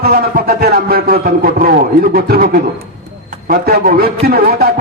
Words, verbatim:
ಪದ್ಧತಿಯನ್ನು ಅಂಬೇಡ್ಕರ್ ತಂದುಕೊಟ್ರು. ಇದು ಗೊತ್ತಿರಬೇಕು. ಇದು ಪ್ರತಿಯೊಬ್ಬ ವ್ಯಕ್ತಿನೂ ಓಟ್ ಹಾಕಿ